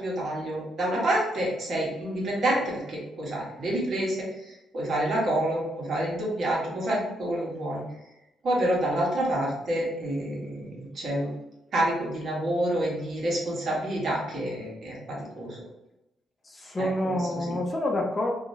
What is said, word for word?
Io taglio. Da una parte sei indipendente perché puoi fare le riprese, puoi fare la color, puoi fare il doppiaggio, puoi fare tutto quello che vuoi. Poi però dall'altra parte eh, c'è un carico di lavoro e di responsabilità che è faticoso. Ecco, questo sì. Sono, sono d'accordo.